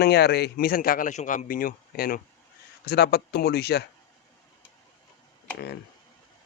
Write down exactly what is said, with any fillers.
nangyari, minsan kakalas yung cambio nyo. Ayan o. Kasi dapat tumuloy siya. Ayan.